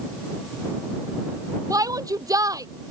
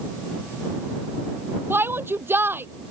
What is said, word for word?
Why won't you die?